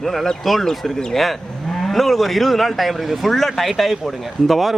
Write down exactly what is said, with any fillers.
இன்னும் நல்லா தோல் லூஸ் இருக்குதுங்க. இன்னும் உங்களுக்கு ஒரு இருபது நாள் டைம் இருக்குது. ஃபுல்லாக டைட்டாகி போடுங்க. இந்த வாரம்